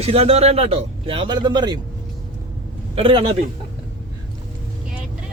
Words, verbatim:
ഇല്ലാണ്ട് പറയണ്ട കേട്ടോ, ഞാൻ പലതും പറയും കേട്ടോ കണ്ണാപ്പി.